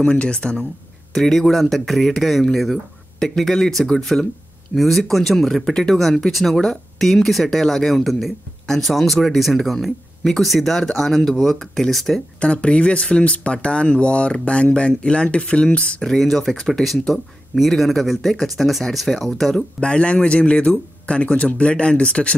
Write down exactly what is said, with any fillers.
Recommend చేస్తాను. Three D కూడా అంత గ్రేట్గా ఏం లేదు. Technically it's a good film. Music కొంచెం రిపిటేటివ్గా అనిపించినా కూడా థీమ్కి సెట్ అయ్యేలాగే ఉంటుంది. అండ్ సాంగ్స్ కూడా డీసెంట్గా ఉన్నాయి. మీకు సిద్ధార్థ్ ఆనంద్ వర్క్ తెలిస్తే తన previous films Pathan, war, bang bang ఇలాంటి ఫిల్మ్స్ రేంజ్ ఆఫ్ ఎక్స్పెక్టేషన్తో మీరు కనుక వెళ్తే ఖచ్చితంగా సాటిస్ఫై అవుతారు. బ్యాడ్ లాంగ్వేజ్ ఏం లేదు, కానీ కొంచెం బ్లడ్ అండ్ డిస్ట్రక్షన్